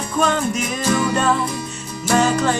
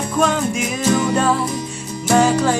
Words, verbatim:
ความเดียวดายแม้ใคร